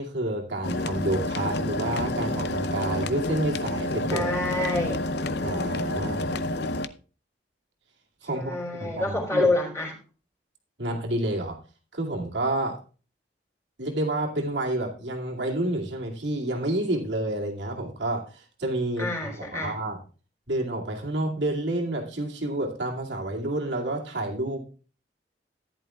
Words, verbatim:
นี่คือการทำโยคะหรือว่าการออกกำลังกายยืดเส้นยืดสายใช่ของผมแล้วของฟาโรล่ะอ่ะงานอดิเรกเหรอคือผมก็เรียกได้ว่าเป็นวัยแบบยังวัยรุ่นอยู่ใช่ไหมพี่ยังไม่ยี่สิบเลยอะไรเงี้ยผมก็จะมีอ่าใช่อ่าว่าเดินออกไปข้างนอกเดินเล่นแบบชิลๆแบบตามภาษาวัยรุ่นแล้วก็ถ่ายรูป